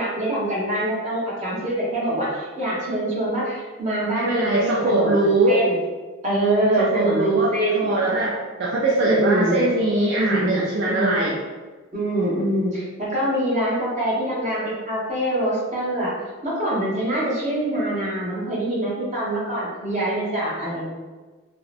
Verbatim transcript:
ไม่ทำการบ้านไม่ต้องประจำชื่อแต่แค่บอกว่าอยากเชิญชวนว่ามาบ้านไม่เป็นไรสโคปรู้เส้นเออสโคปรู้ว่าพอแล้วแบบเราค่อยไปเสิร์ชว่าเส้นนี้อาหารเหนือชื่อร้านอะไรอืมอืมแล้วก็มีร้านกาแฟที่ดังๆเป็นคาเฟ่โรสเตอร์อะเมื่อก่อนมันจะน่าจะชื่อนานามั้งเคยได้ยินไหมที่ตอนเมื่อก่อนเขาย้ายมาจากอะไร